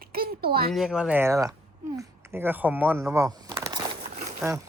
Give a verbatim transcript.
ครึ่งตัวนี่เรียกว่าแรแล้วเหรอนี่ก็คอมมอนหรือเปล่าอ้าว